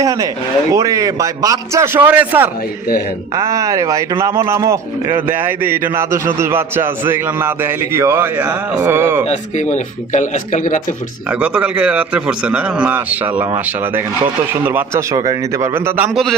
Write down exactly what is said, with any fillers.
এখানে ওরে ভাই বাচ্চা শহরে স্যার দেখেন আরে ভাই একটু নামো নামো এটা দেখাই দে এটা নাদুস নাদুস বাচ্চা আছে এগুলা না দেখাইলে কি হয় আজকে মানে কাল আজকালকে রাতে ফুটছে গতকালকে রাতে ফুটছে না মাশাআল্লাহ মাশাআল্লাহ দেখেন কত সুন্দর বাচ্চা সহকারে নিতে পারবেন তার দাম কত